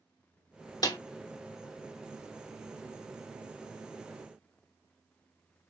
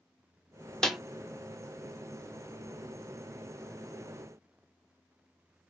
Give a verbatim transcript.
(no speech)